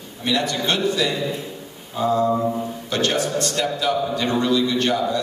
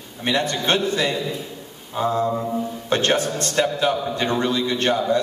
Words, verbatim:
I mean, that's a good thing, um, but Justin stepped up and did a really good job.